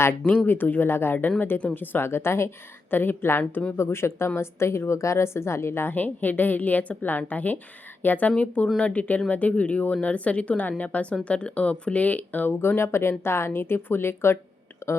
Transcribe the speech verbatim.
Gardening with Ujjwala गार्डनमध्ये तुमचे स्वागत आहे। तर हे प्लांट तुम्ही बघू शकता, मस्त हिरवगार असं झालेलं आहे। हे डहेलियाचं प्लांट आहे। याचा मी पूर्ण डिटेलमध्ये व्हिडिओ नर्सरीतून आणण्यापासून तर फुले उगवण्यापर्यंत आणि ते फुले कट